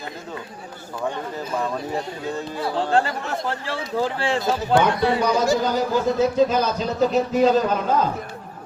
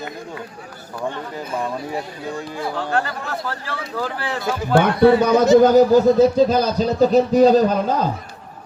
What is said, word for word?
বাবা যেভাবে বসে দেখছে খেলা, ছেলে তো খেলতেই হবে ভালো না।